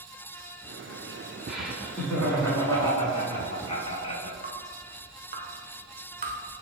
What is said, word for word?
(no speech)